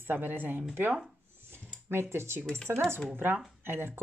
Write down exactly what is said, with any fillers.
per esempio, metterci questa da sopra ed ecco